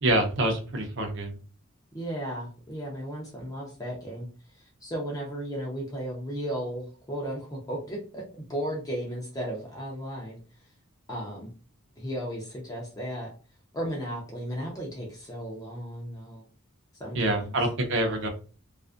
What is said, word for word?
Yeah, that was a pretty fun game. Yeah, yeah, my one son loves that game. So whenever, you know, we play a real quote unquote board game instead of online, um, he always suggests that. Or Monopoly. Monopoly takes so long though, Yeah, I sometimes. don't think I ever got